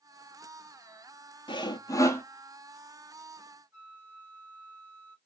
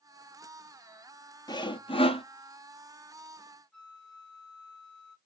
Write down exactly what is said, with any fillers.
(no speech)